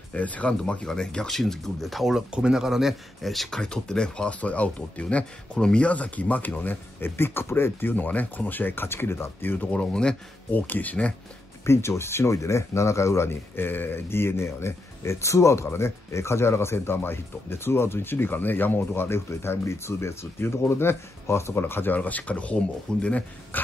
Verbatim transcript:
えー、セカンド牧がね、逆心軸で倒れ込めながらね、えー、しっかり取ってね、ファーストアウトっていうね、この宮崎牧のね、えー、ビッグプレーっていうのがね、この試合勝ち切れたっていうところもね、大きいしね、ピンチをしのいでね、ななかい裏に、えー、ディーエヌエー はね、えー、ツーアウトからね、えー、梶原がセンター前ヒット。で、ツーアウト一塁からね、山本がレフトでタイムリーツーベースっていうところでね、ファーストから梶原がしっかりホームを踏んでね、